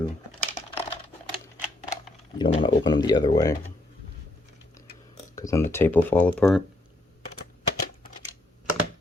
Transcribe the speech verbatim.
You don't want to open them the other way, because then the tape will fall apart.